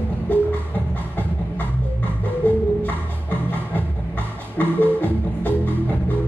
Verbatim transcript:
(no speech)